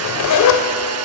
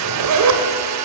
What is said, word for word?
(no speech)